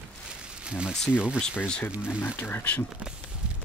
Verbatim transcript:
And I see overspays hidden in that direction.